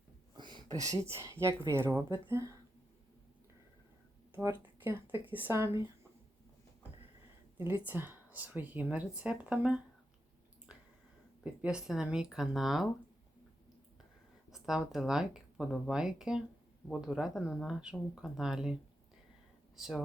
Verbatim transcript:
Пишіть, як ви робите тортики такі самі. Діліться своїми рецептами. Підписуйтесь на мій канал. Ставте лайки, вподобайки. Буду рада на нашому каналі. Всього